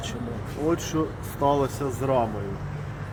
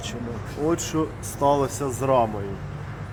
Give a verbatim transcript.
От що сталося з рамою.